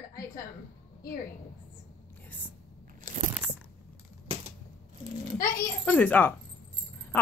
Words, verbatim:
Item, earrings. Yes. yes. Uh, yeah. What is this? Oh.